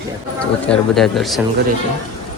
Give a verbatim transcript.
તો અત્યારે બધા દર્શન કરે છે.